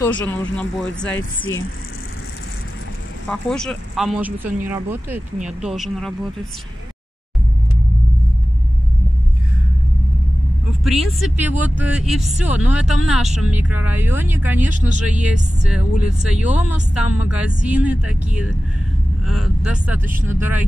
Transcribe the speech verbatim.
Тоже нужно будет зайти. Похоже, а может быть он не работает? Нет, должен работать. В принципе, вот и все. Но это в нашем микрорайоне. Конечно же, есть улица Йомас, там магазины такие э, достаточно дорогие.